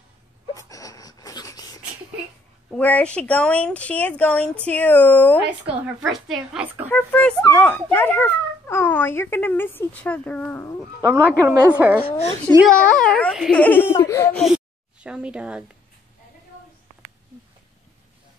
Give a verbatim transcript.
Where is she going? She is going to... high school, her first day of high school. Her first... No, not her... Oh, you're going to miss each other. I'm not going to miss her. You are. Okay. Show me dog.